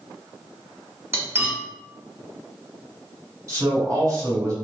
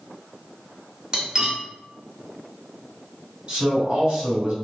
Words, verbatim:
So also with